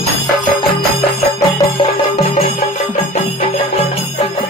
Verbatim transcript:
(no speech)